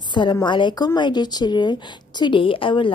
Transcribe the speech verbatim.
Assalamu alaikum, my dear children. Today I will